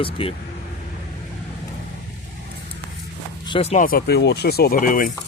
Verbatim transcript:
шістнадцятий лот, шістсот гривень.